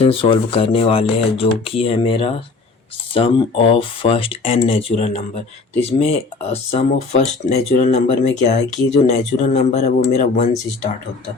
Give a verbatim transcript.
Solve करने वाले हैं जो कि है मेरा सम of first N natural number. तो इसमें सम ऑफ फर्स्ट नेचुरल नंबर में क्या है कि जो नेचुरल नंबर है वो मेरा वन से स्टार्ट होता है।